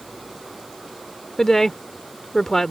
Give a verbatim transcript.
"Good day," replied